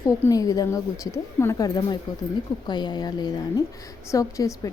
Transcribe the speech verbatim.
ఫోక్ని ఈ విధంగా గుచ్చితే మనకు అర్థమైపోతుంది కుక్ అయ్యాయా లేదా అని. సోక్ చేసి పెట్టి